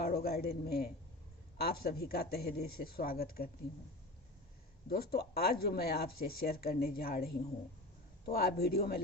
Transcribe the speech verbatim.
आरो गार्डन में आप सभी का तहे दिल से स्वागत करती हूँ। दोस्तों, आज जो मैं आपसे शेयर करने जा रही हूँ तो आप वीडियो में